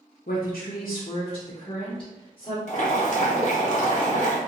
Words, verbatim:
Where the trees swerve to the current, some...